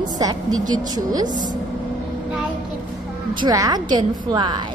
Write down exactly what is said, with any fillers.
insect did you choose? Dragonfly. Dragonfly.